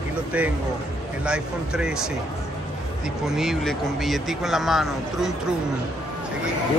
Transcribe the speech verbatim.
Aquí lo tengo, el iPhone trece disponible con billetico en la mano. Trum trum. Seguimos.